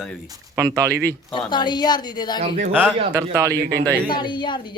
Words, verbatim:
ਪੰਤਾਲੀ ਦੀ ਤਰਤਾਲੀ ਹਜ਼ਾਰ ਦੀ ਦੇ ਦਾਂਗੇ। ਤਰਤਾਲੀ ਕਹਿੰਦਾ ਇਹ। ਤਰਤਾਲੀ ਹਜ਼ਾਰ ਦੀ